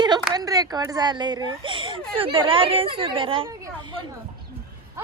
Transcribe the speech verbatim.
पण रेकॉर्ड झालंय रे. सुधरा रे सुधरा.